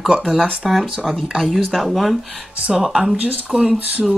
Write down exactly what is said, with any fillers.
got the last time, so I've, I used that one. So I'm just going to